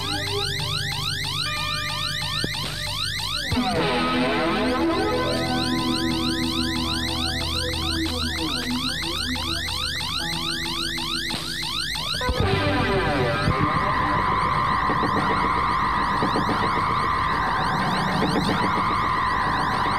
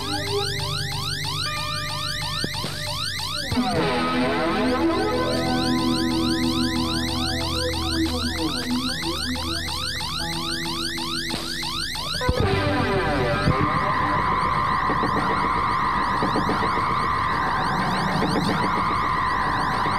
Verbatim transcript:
(no speech)